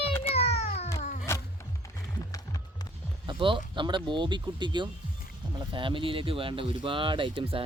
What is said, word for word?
അപ്പോൾ നമ്മുടെ ബോബിക്കുട്ടിക്കും നമ്മളെ ഫാമിലിയിലേക്ക് വേണ്ട ഒരുപാട് ഐറ്റംസ്